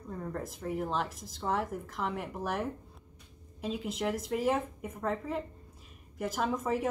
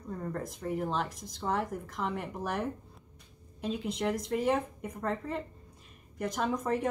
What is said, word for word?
Remember, it's free to like, subscribe, leave a comment below. And you can share this video if appropriate. If you have time before you go,